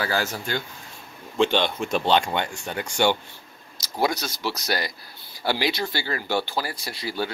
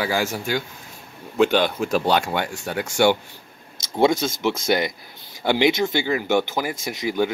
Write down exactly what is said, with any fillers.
guys into with the with the black and white aesthetic. So what does this book say? A major figure in both twentieth century literature